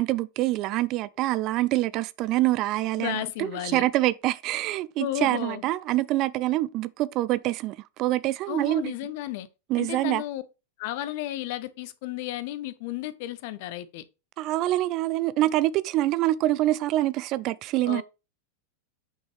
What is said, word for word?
ఇలాంటి బుక్కే ఇలాంటి అట్ట, అలాంటి లెటర్స్‌తోనే నువ్వు రాయాలి అన్నట్టు రాసివ్వాలి. షరతు పెట్టా. ఇచ్చా ఓహో! అనమాట. అనుకున్నట్టుగానే బుక్కు పోగొట్టేసింది. పోగొట్టేసా ఓహో! మళ్ళీ నిజంగానే. అంటే నిజంగా. తను కావాలనే ఇలాగ తీసుకుంది అని మీకు ముందే తెలుసంటారయితే. కావాలని గాదు గానీ నాకనిపిచ్చింది. అంటే మనకు కొన్ని కొన్ని సార్లు అనిపిస్తది గట్ ఫీలింగ్ ఓహ్!